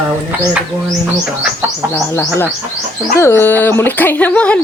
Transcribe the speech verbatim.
Una kaya ito po nga ni Muka. Hala, hala, hala. Ado, mulikay naman.